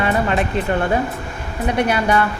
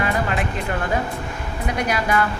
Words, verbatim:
ആണ് മടക്കിയിട്ടുള്ളത്. എന്നിട്ട് ഞാൻ എന്താ